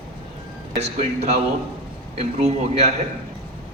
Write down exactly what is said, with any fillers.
Screen था वो improve हो गया है।